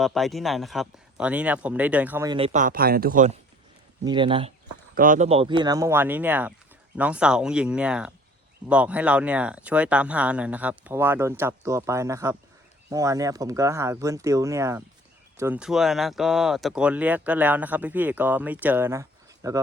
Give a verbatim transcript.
ไปที่ไหนนะครับตอนนี้เนี่ยผมได้เดินเข้ามาอยู่ในป่าไผ่นะทุกคนนี่เลยนะก็ต้องบอกพี่นะเมื่อวานนี้เนี่ยน้องสาวองค์หญิงเนี่ยบอกให้เราเนี่ยช่วยตามหาหน่อยนะครับเพราะว่าโดนจับตัวไปนะครับเมื่อวานเนี่ยผมก็หาเพื่อนติวเนี่ยจนทั่วนะก็ตะโกนเรียกก็แล้วนะครับพี่ๆก็ไม่เจอนะแล้วก็